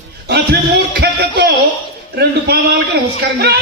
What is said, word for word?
అతి మూర్ఖతతో రెండు పాదాలకు నమస్కారం